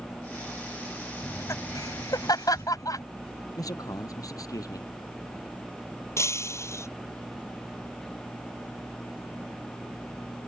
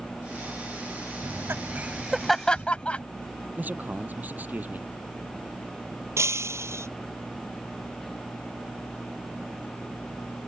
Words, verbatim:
Mister Collins must excuse me.